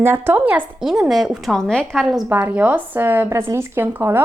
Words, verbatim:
Natomiast inny uczony, Carlos Barrios, brazylijski onkolog,